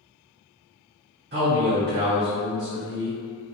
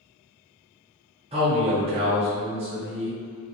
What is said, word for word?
"Tell me, O talisman," said he.